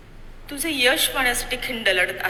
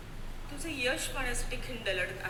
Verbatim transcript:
तुझे यश पाहण्यासाठी खिंड लढत